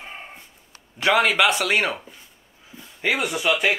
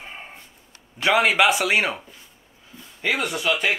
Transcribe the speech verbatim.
Johnny Basilino. He was a saute